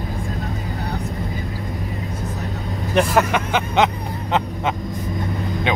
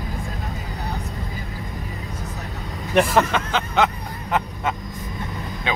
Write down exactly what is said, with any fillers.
So nothing lasts. It's just like...